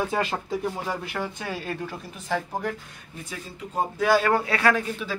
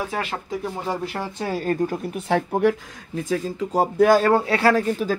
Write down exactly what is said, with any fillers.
সবথেকে মজার বিষয় হচ্ছে এই দুটো কিন্তু সাইড পকেট, নিচে কিন্তু কপ দেয়া এবং এখানে কিন্তু